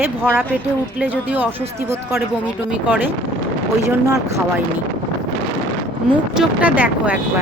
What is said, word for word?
ভরা পেটে উঠলে যদিও অস্বস্তি বোধ করে, বমি টমি করে, ওই জন্য আর খাওয়াইনি। মুখ চোখটা দেখো একবার।